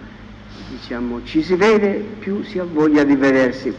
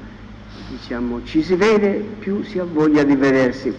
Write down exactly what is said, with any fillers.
Diciamo, ci si vede, più si ha voglia di vedersi.